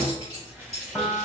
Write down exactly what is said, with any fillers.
(no speech)